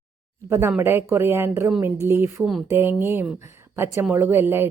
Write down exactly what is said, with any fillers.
ഇപ്പോൾ നമ്മുടെ കൊറിയാൻഡറും മിൻറ്റ് ലീഫും തേങ്ങയും പച്ചമുളകും എല്ലാം